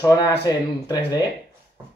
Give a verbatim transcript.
personas en tres D,